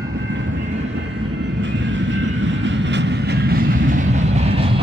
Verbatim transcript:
(no speech)